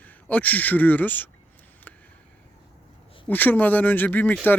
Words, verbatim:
aç uçuruyoruz. Uçurmadan önce bir miktar